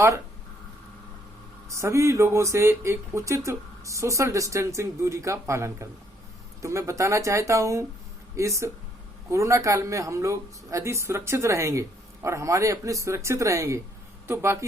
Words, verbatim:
और सभी लोगों से एक उचित सोशल डिस्टेंसिंग दूरी का पालन करना। तो मैं बताना चाहता हूं, इस कोरोना काल में हम लोग यदि सुरक्षित रहेंगे और हमारे अपने सुरक्षित रहेंगे तो बाकी